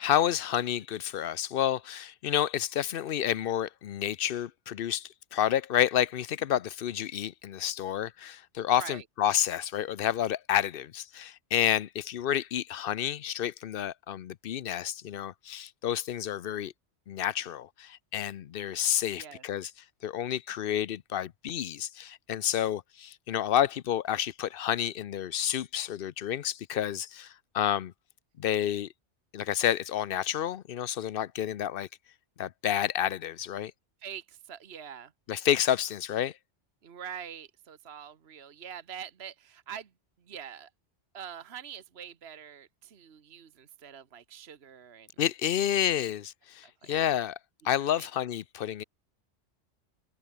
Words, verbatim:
How is honey good for us? Well, you know, it's definitely a more nature produced product, right? Like when you think about the foods you eat in the store, they're often Right. processed, right? Or they have a lot of additives. And if you were to eat honey straight from the um, the bee nest, you know, those things are very natural and they're safe Yes. because they're only created by bees. And so, you know, a lot of people actually put honey in their soups or their drinks because um, they like I said, it's all natural, you know, so they're not getting that like that bad additives, right? Fake su yeah. The fake substance, right? Right, so it's all real. Yeah, that that I yeah. Uh, honey is way better to use instead of, like, sugar and, It like, is. stuff like that. Yeah. I love Yeah. honey pudding.